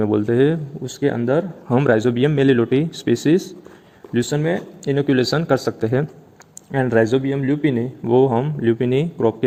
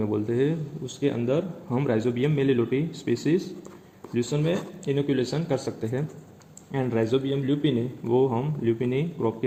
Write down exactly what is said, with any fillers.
में बोलते हैं, उसके अंदर हम राइजोबियम मेलिलोटी स्पीसीज ल्यूसन में इनोक्यूलेशन कर सकते हैं। एंड राइजोबियम ल्यूपिनी वो हम ल्यूपिनी क्रॉप